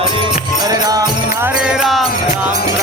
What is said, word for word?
Hare Ram, Hare Ram, Ram Ram.